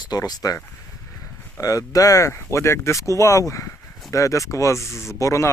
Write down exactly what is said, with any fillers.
росте. Де, от як дискував, де дискова з борона